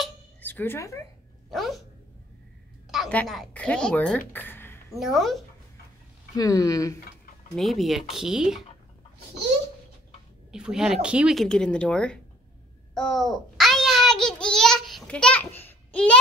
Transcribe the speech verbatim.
Screwdriver? No. That's that not could it. work. No. Hmm. Maybe a key? Key? If we had no. a key, we could get in the door. Oh, I have an idea. Okay. That